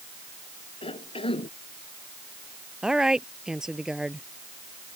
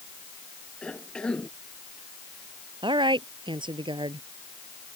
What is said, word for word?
All right, answered the guard.